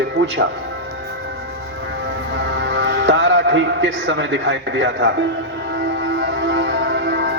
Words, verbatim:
पूछा, तारा ठीक किस समय दिखाई दिया था?